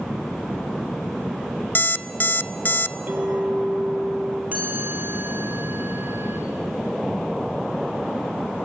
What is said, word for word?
(no speech)